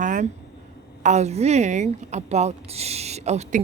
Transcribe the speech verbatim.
time I was reading about, I was thinking